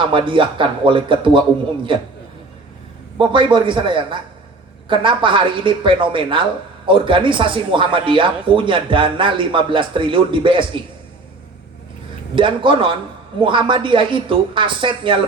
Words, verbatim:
Muhammadiyahkan oleh ketua umumnya. Bapak Ibu bagi sadayana, kenapa hari ini fenomenal? Organisasi Muhammadiyah punya dana lima belas triliun di B S I. Dan konon Muhammadiyah itu asetnya